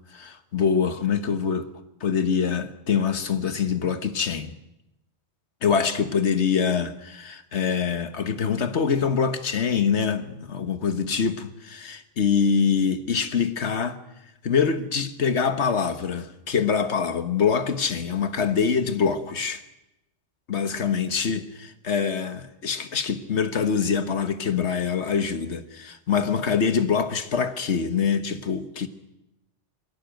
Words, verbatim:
Boa, como é que eu vou poderia ter um assunto assim de blockchain? Eu acho que eu poderia. É, alguém perguntar, pô, o que é um blockchain, né? Alguma coisa do tipo. E explicar. Primeiro, de pegar a palavra, quebrar a palavra. Blockchain é uma cadeia de blocos. Basicamente, é, acho que acho que primeiro traduzir a palavra e quebrar ela ajuda. Mas uma cadeia de blocos para quê, né? Tipo, que.